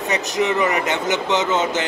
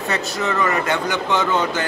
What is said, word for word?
manufacturer or a developer or the